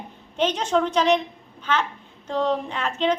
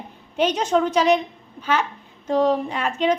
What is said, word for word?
তো এই যে সরু চালের ভাত। তো আজকের